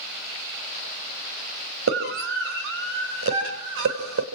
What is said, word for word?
(no speech)